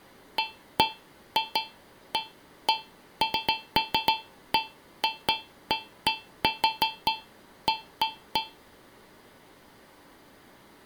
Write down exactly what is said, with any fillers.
(no speech)